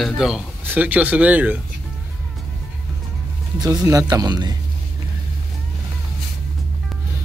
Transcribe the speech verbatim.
どう？今日滑れる？上手になったもんね。